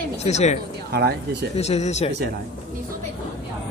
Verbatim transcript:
谢谢。好，来，谢谢，谢谢，谢谢，谢谢，来。你说被